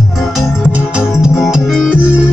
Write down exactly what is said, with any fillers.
(no speech)